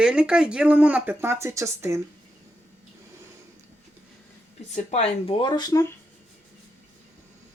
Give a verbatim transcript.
Холодильника і ділимо на п'ятнадцять частин. Підсипаємо борошно.